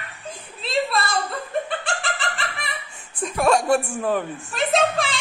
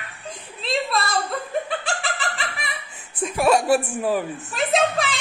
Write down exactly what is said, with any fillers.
Nivaldo. Você falou quantos nomes? Foi seu pai.